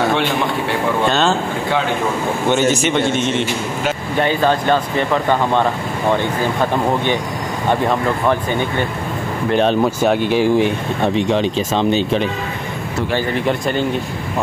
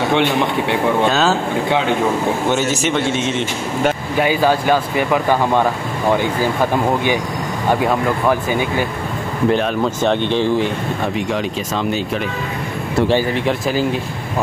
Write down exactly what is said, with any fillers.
ټول نه مخکې پیپر हुआ रिकॉर्ड जोड़ को वो रजिस्ट्री बगी गिरी गाइस आज लास्ट पेपर था हमारा और एग्ज़ाम ख़त्म हो गया। अभी हम लोग हॉल से निकले, बिलाल मुझसे आगे गए हुए अभी गाड़ी के सामने ही खड़े। तो गाइस अभी घर चलेंगे।